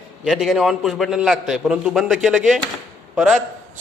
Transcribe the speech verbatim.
या ठिकाणी on push button लागतं आहे, परंतु बंद केलं की परत